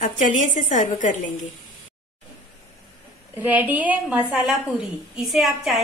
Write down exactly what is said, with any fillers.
अब चलिए इसे सर्व कर लेंगे। रेडी है मसाला पूरी। इसे आप चाय